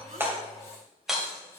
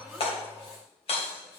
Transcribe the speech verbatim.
(no speech)